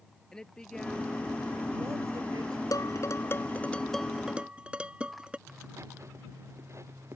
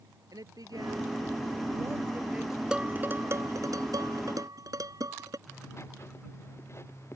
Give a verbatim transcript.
and it began.